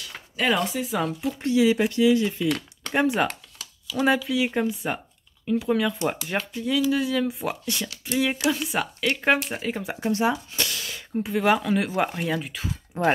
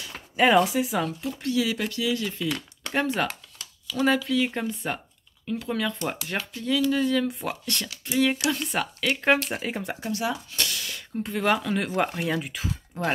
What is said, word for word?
Alors, c'est simple. Pour plier les papiers, j'ai fait comme ça. On a plié comme ça. Une première fois. J'ai replié une deuxième fois. J'ai replié comme ça. Et comme ça. Et comme ça. Comme ça. Comme vous pouvez voir, on ne voit rien du tout. Voilà.